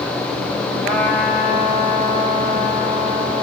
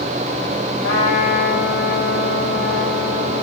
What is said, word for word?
(no speech)